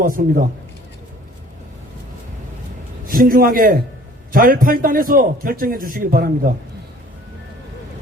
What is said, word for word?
왔습니다. 신중하게 잘 판단해서 결정해 주시길 바랍니다.